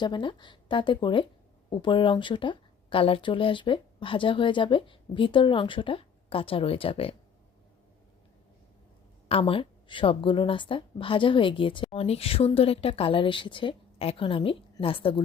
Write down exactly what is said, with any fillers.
যাবে না, তাতে করে উপরের অংশটা কালার চলে আসবে, ভাজা হয়ে যাবে, ভিতরের অংশটা কাঁচা রয়ে যাবে। আমার সবগুলো নাস্তা ভাজা হয়ে গিয়েছে, অনেক সুন্দর একটা কালার এসেছে। এখন আমি নাস্তাগুলো